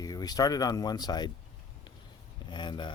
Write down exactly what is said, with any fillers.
We started on one side, and uh,